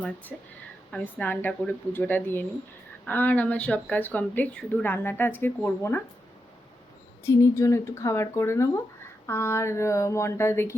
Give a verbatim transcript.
আছে আমি স্নানটা করে পুজোটা দিয়ে নিই। আর আমার সব কাজ কমপ্লিট, শুধু রান্নাটা আজকে করব না, চিনির জন্য একটু খাবার করে নেব। আর মনটা দেখি